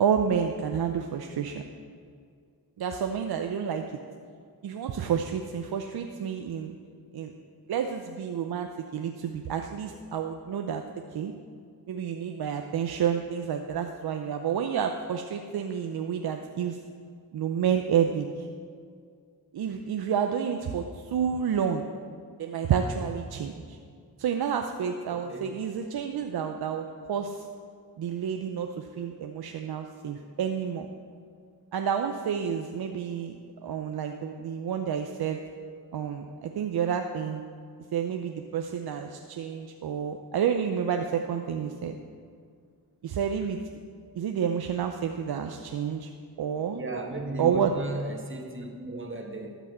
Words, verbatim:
All men can handle frustration. There are some men that they don't like it. If you want to frustrate me, frustrate me in in let it be romantic a little bit. At least I would know that okay, maybe you need my attention, things like that. That's why you are. But when you are frustrating me in a way that gives you know men headache, if if you are doing it for too long, they might actually change. So in that aspect, I would say it's the changes that, that would cause the lady not to feel emotional safe anymore. And I won't say is maybe um like the, the one that I said, um I think the other thing he said maybe the person has changed, or I don't even remember the second thing he said. He said if it is it the emotional safety that has changed, or Yeah, maybe the or what? emotional uh, safety is no longer there.